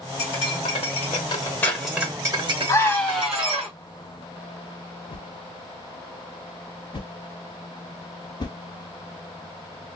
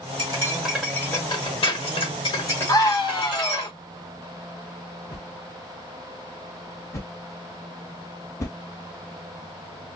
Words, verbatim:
(no speech)